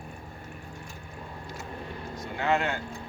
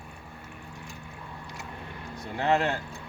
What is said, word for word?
So now that